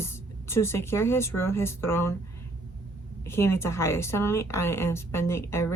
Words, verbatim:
to secure his rule, his throne, he needs a higher. Suddenly, I am spending every